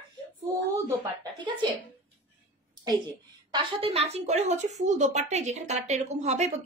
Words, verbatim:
ফুল দোপাট্টা, ঠিক আছে? এই যে তার সাথে ম্যাচিং করে হচ্ছে ফুল দোপাট্টা, যেখানে কালারটা এরকম হবে এবং